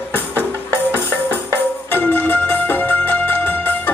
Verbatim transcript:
(no speech)